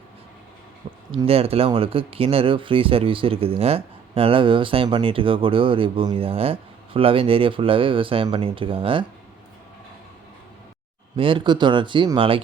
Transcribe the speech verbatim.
இந்த இடத்துல உங்களுக்கு கிணறு ஃப்ரீ சர்வீஸ் இருக்குதுங்க. நல்லா விவசாயம் பண்ணிகிட்டு இருக்கக்கூடிய ஒரு பூமி தாங்க. ஃபுல்லாகவே இந்த ஏரியா ஃபுல்லாகவே விவசாயம் பண்ணிகிட்ருக்காங்க. மேற்கு தொடர்ச்சி மலை